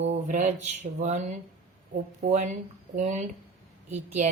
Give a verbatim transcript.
Vraj, one, उपवन, कुंड इत्यादि।